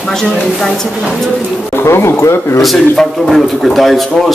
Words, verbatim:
მაჟორიტეტი დაიწყო. ხო, უკვე პირველი. ესე იგი ფაქტობრივად უკვე დაიწყო